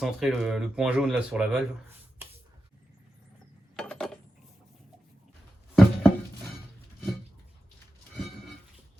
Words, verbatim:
centrer le, le point jaune là sur la valve.